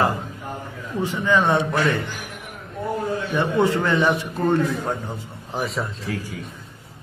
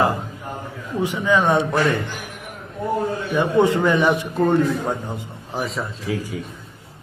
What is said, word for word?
उसने नाल पढ़े जब उस वेला स्कूल भी पढ़ना। अच्छा ठीक ठीक।